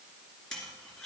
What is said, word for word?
(no speech)